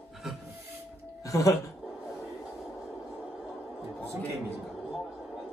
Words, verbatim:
무슨 게임이지?